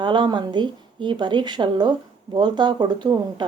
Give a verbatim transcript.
చాలామంది ఈ పరీక్షల్లో బోల్తా కొడుతూ ఉంటారు.